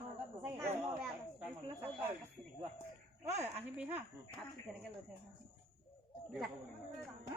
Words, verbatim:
আহি বিহা